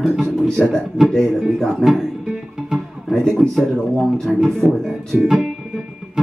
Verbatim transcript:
And we said that the day that we got married. And I think we said it a long time before that, too.